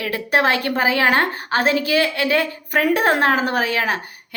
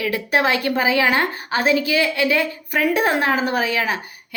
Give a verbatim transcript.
എടുത്ത വായിക്കും പറയാണ്, അതെനിക്ക് എൻ്റെ ഫ്രണ്ട് തന്നാണെന്ന് പറയാണ്.